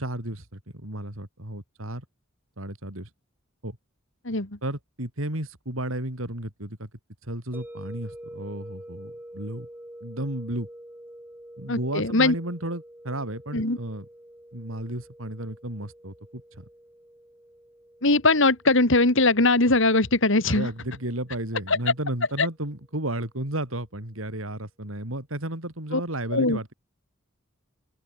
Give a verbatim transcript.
चार दिवसासाठी मला असं वाटतं. हो चार साडे चार दिवस. हो. अरे वाह! तर तिथे मी स्कुबा डायव्हिंग करून घेतली होती. का की तिथलचं जो पाणी असतं. ओ हो, हो, हो! ब्लू एकदम ब्लू. ओके. गोवाचं म्हण पाणी पण थोडं खराब आहे. पण हं. अ, मालदीवचं पाणी तर एकदम मस्त होतं. खूप छान. मी पण नोट करून ठेवेन, की लग्नाआधी सगळ्या गोष्टी करायच्या. अरे अगदी केलं पाहिजे. नाहीतर नंतर ना तुम खूप अडकून जातो आपण, की अरे यार असं नाही. मग त्याच्यानंतर तुमच्यावर लायबिलिटी हो. वाढते.